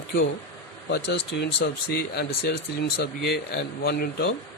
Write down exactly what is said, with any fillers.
Q, purchase two units of C and sales three units of A and one unit of